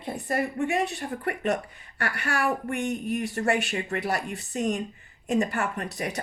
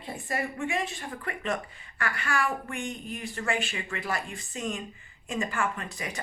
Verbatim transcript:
Okay, so we're going to just have a quick look at how we use the ratio grid like you've seen in the PowerPoint today to